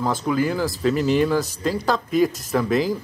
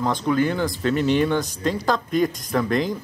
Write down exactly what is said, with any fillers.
masculinas, femininas, tem tapetes também